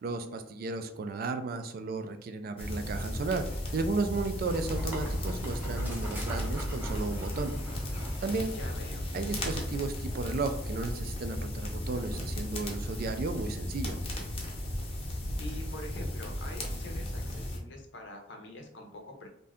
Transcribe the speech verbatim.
Los pastilleros con alarma solo requieren abrir la caja al sonar y algunos monitores automáticos muestran números grandes con solo un botón. También hay dispositivos tipo reloj que no necesitan apretar botones, haciendo el uso diario muy sencillo. Y, por ejemplo, hay opciones accesibles para familias con poco